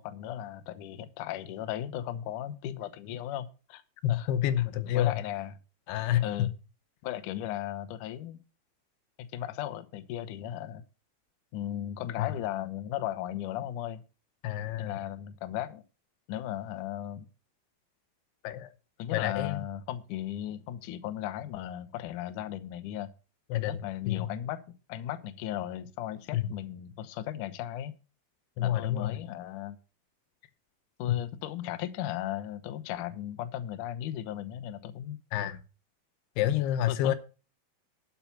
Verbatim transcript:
Phần nữa là tại vì hiện tại thì tôi thấy tôi không có tin vào tình yêu đâu. Không tin vào tình Với lại yêu. là À. ừ, với lại kiểu như là tôi thấy trên mạng xã hội này kia thì hả, ừm, con gái bây giờ nó đòi hỏi nhiều lắm ông ơi, nên À, là cảm giác nếu mà hả, vậy thứ nhất vậy là là không chỉ không chỉ con gái mà có thể là gia đình này kia gia rất đình. là Ừ. nhiều ánh mắt ánh mắt này kia rồi soi Ừ. xét mình soi xét nhà trai ấy. Đúng Là rồi, tôi đúng rồi. mới hả, Ừ. tôi tôi cũng chả thích hả, tôi cũng chả quan tâm người ta nghĩ gì về mình ấy, nên là tôi cũng À, kiểu như hồi tôi tôi xưa